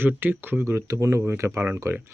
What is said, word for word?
ওষুধটি খুবই গুরুত্বপূর্ণ ভূমিকা পালন করে।